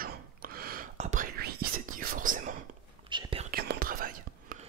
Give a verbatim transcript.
Après lui, il s'est dit forcément, j'ai perdu mon travail.